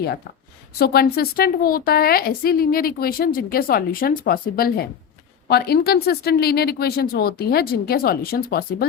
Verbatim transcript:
किया था। सो so, consistent वो होता है ऐसी लीनियर इक्वेशन जिनके सॉल्यूशंस पॉसिबल हैं, और इनकंसिस्टेंट लीनियर इक्वेशंस वो होती हैं जिनके सॉल्यूशंस पॉसिबल